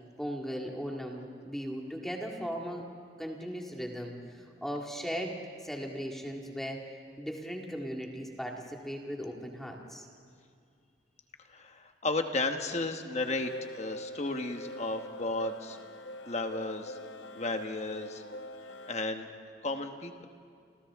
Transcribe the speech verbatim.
Pongal, Onam, Bihu together form a continuous rhythm of shared celebrations where different communities participate with open hearts. Our dances narrate uh, stories of gods, lovers, warriors, and common people.